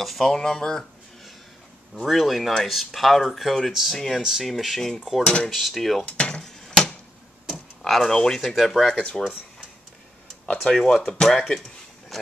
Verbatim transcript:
The phone number. Really nice powder coated C N C machine, quarter inch steel. I don't know, what do you think that bracket's worth? I'll tell you what, the bracket